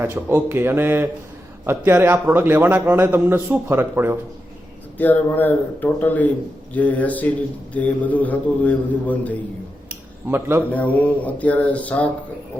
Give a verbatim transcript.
છો ઓકે. અને અત્યારે આ પ્રોડક્ટ લેવાના કારણે તમને શું ફરક પડ્યો? અત્યારે મને ટોટલી જે એસિડિટી જે બધું થતું હતું એ બધું બંધ થઈ ગયું. મતલબ ને હું અત્યારે શાક